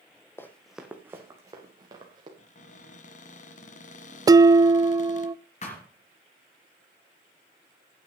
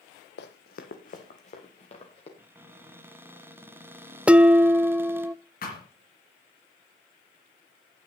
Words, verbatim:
(no speech)